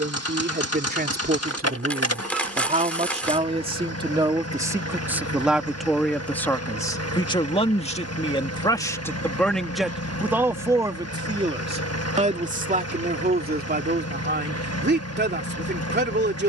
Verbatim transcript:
when he had been transported to the moon, or how much Dahlia seemed to know of the secrets of the laboratory of the Sarkas. The creature lunged at me and thrashed at the burning jet with all four of its feelers. Blood was slackened their hoses by those behind, leaped at us with incredible agility.